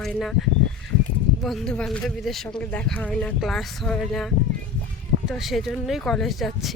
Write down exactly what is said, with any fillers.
হয় না, বন্ধু বান্ধবীদের সঙ্গে দেখা হয় না, ক্লাস হয় না, তো সেজন্যই কলেজ যাচ্ছি।